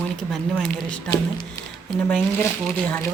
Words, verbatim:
എനിക്ക് ബന്ന് ഭയങ്കര ഇഷ്ടമാണ്. പിന്നെ ഭയങ്കര പൂതി ഹലുവ